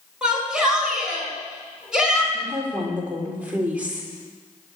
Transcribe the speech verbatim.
We'll kill you! Get up! I have won the golden fleece.